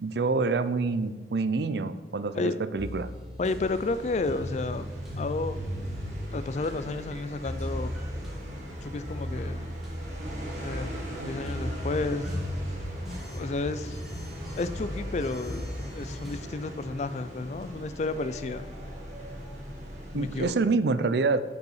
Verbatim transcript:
Yo era muy, muy niño cuando salió esta Oye, película. oye, pero creo que, o sea, algo, al pasar de los años han ido sacando, creo que es como que eh, diez años después, o sea, es, es Chucky, pero es- son distintos personajes, pues, ¿no? Es una historia parecida. ¿Me Es el equivoco? mismo en realidad.